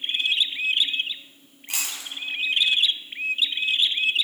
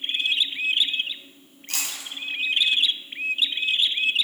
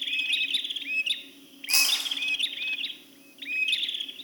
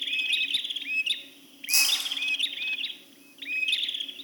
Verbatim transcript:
(no speech)